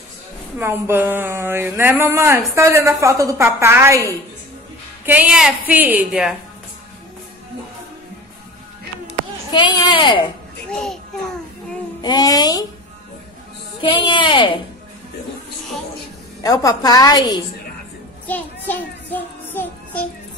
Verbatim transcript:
Tomar um banho, né, mamãe? Você tá olhando a foto do papai? Quem é, filha? Quem é? Hein? Quem é? É o papai?